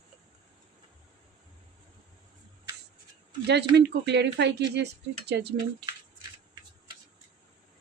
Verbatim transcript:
Judgement को clarify कीजिए spirit, judgement.